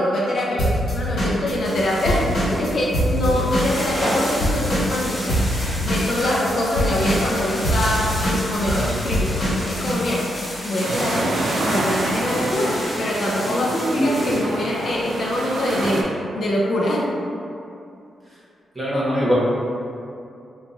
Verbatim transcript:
Poi terapia, non ho detto di una terapia, perché non mi metto la cosa che avevo voluta in un momento prima. Come vuoi pero tampoco va a significar que no voy a estar hablando de, de locura. Claro, no, igual.